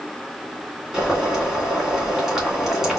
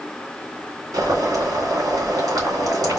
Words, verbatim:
(no speech)